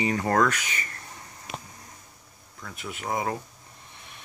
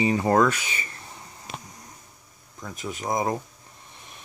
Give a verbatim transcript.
horse, Princess Auto.